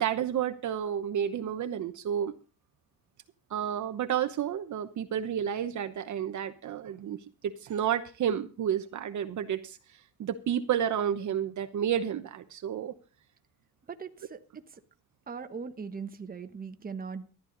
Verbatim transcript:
That is what uh, made him a villain. So uh, but also uh, people realized at the end that uh, it's not him who is bad, but it's the people around him that made him bad. So But it's it's our own agency, right? We cannot